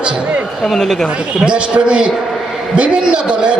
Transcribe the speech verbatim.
দেশপ্রেমী বিভিন্ন দলের